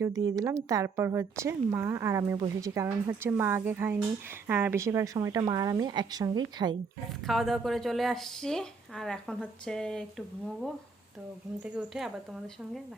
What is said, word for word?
মাকেও দিয়ে দিলাম। তারপর হচ্ছে মা আর আমি বসেছি, কারণ হচ্ছে মা আগে খাইনি আর বেশিরভাগ সময়টা মা আর আমি একসঙ্গেই খাই। খাওয়া দাওয়া করে চলে আসছি আর এখন হচ্ছে একটু ঘুমোবো। তো ঘুম থেকে উঠে আবার তোমাদের সঙ্গে